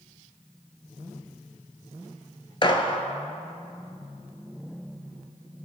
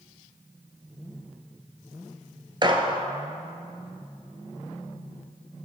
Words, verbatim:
(no speech)